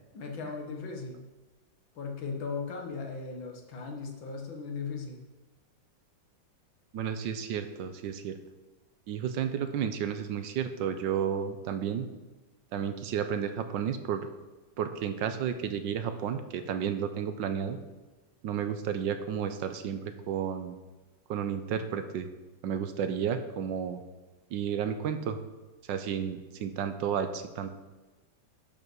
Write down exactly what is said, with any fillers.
Me queda muy difícil, porque todo cambia, eh, los kanjis, todo esto es muy difícil. Bueno, sí es cierto, sí es cierto. Y justamente lo que mencionas es muy cierto. Yo también, también quisiera aprender japonés por, porque en caso de que llegue a ir a Japón, que también lo tengo planeado, no me gustaría como estar siempre con, con un intérprete. No me gustaría como ir a mi cuento, o sea, sin, sin tanto, sin tan-